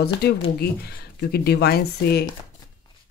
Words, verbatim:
positive होगी, क्योंकि divine से